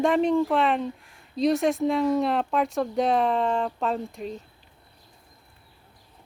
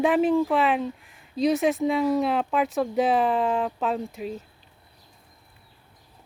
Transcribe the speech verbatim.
Daming kwan uses ng uh, parts of the palm tree.